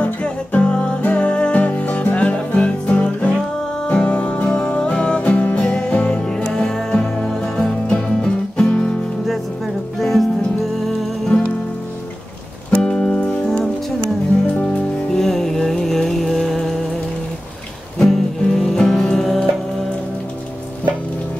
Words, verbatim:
कहता है and I feel so lonely, yeah. There's a better place than this. I'm tonight, yeah, yeah, yeah, yeah, yeah, yeah, yeah.